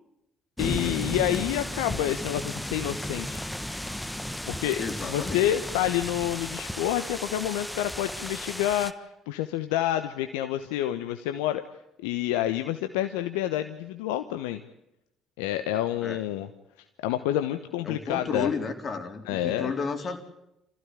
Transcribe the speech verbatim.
E, e aí acaba esse negócio de ser inocente. Porque Exatamente. Você tá ali no, no Discord e a qualquer momento o cara pode te investigar, puxar seus dados, ver quem é você, onde você mora. E aí você perde sua liberdade individual também. É, é, um, é. é uma coisa muito complicada. É um controle, né, cara? Um é. controle da nossa